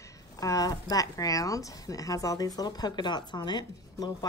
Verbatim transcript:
uh, background, and it has all these little polka dots on it, little white